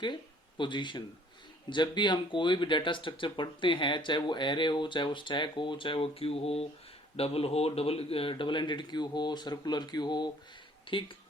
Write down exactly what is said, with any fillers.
के पोजीशन। जब भी हम कोई भी डाटा स्ट्रक्चर पढ़ते हैं, चाहे वो एरे हो, चाहे वो स्टैक हो, चाहे वो क्यू हो, डबल हो, डबल डबल एंडेड क्यू हो, सर्कुलर क्यू हो, ठीक,